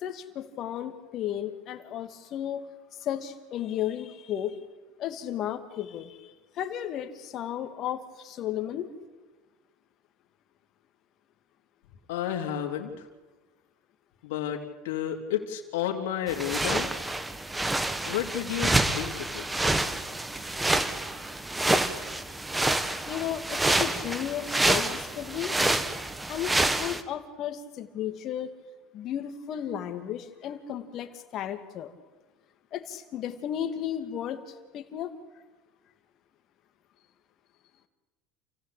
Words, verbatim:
Such profound pain and also such enduring hope is remarkable. Have you read Song of Solomon? I haven't, but uh, it's on my radar. What did you think of it? You know, it's a journey of self-discovery and it's full of her signature, beautiful language and complex character. It's definitely worth picking up.